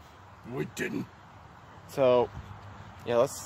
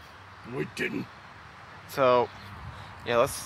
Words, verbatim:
We didn't. So, yeah, let's